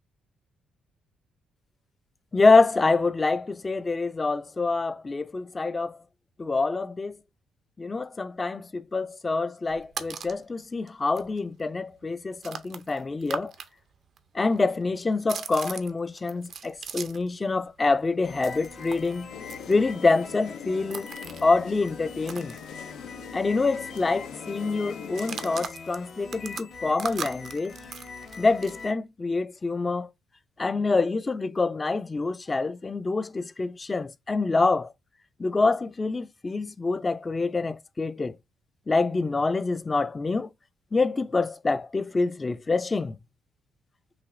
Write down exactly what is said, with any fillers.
Yes, I would like to say there is also a playful side of to all of this. You know, sometimes people search like uh, just to see how the internet phrases something familiar, and definitions of common emotions, explanation of everyday habits reading, really themselves feel oddly entertaining. And you know, it's like seeing your own thoughts translated into formal language. That distance creates humor, and uh, you should recognize yourself in those descriptions and laugh because it really feels both accurate and exaggerated. Like the knowledge is not new, yet the perspective feels refreshing.